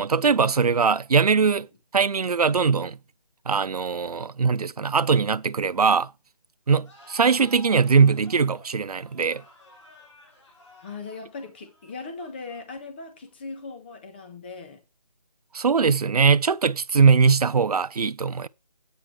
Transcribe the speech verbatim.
例えばそれが辞めるタイミングがどんどん、あの、なんていうんですかね、後になってくれば、の最終的には全部できるかもしれないので、ああ、じゃあやっぱりきやるのであれば、きつい方を選んで、そうですね、ちょっときつめにした方がいいと思います。